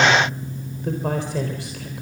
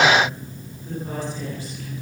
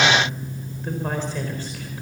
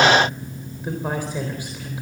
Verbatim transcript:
Goodbye, sailors.